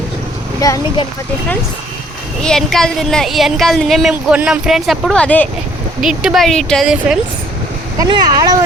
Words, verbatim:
ఇవన్నీ గణపతి ఫ్రెండ్స్. ఈ వెనకాల తిన్న ఈ వెనకాల తిన్నే మేము కొన్నాం ఫ్రెండ్స్. అప్పుడు అదే డిట్ బై డిట్ అదే ఫ్రెండ్స్. కానీ ఆడ